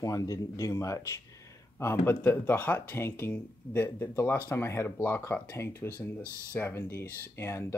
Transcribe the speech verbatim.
one didn't do much. Um, but the, the hot tanking, the, the, the last time I had a block hot tanked was in the seventies, and